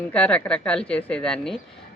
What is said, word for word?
ఇంకా రకరకాలు చేసేదాన్ని.